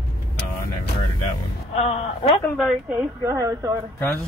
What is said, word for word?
Oh, I never heard of that one. Uh, welcome, Burger King. Go ahead with your order. Can I just